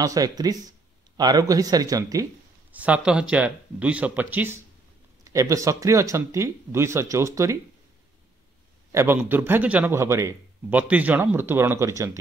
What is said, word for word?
पाँच एकतीस आरोग्य हो सारी सात हजार दुईश पचीस एवं सक्रिय अच्छा दुईश चौस्तरी एवं दुर्भाग्यजनक भाव में बत्तीस जन मृत्युवरण कर।